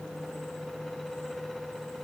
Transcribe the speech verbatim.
(no speech)